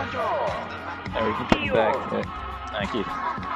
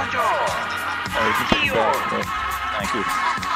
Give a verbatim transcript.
Oh, you can take it back. Thank you.